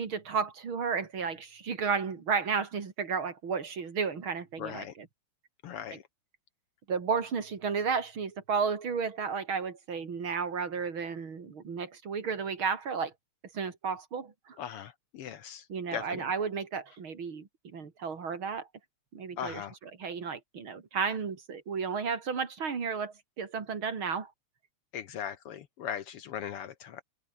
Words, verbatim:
need to talk to her and say, like, she got right now, she needs to figure out, like, what she's doing kind of thing. Right. Like, right. Like, the abortionist, she's going to do that. She needs to follow through with that, like, I would say now rather than next week or the week after, like, as soon as possible. Uh-huh. Yes. You know, and I would make that, maybe even tell her that. Maybe tell uh-huh. your sister, like, hey, you know, like, you know, times, we only have so much time here. Let's get something done now. Exactly. Right. She's running out of time.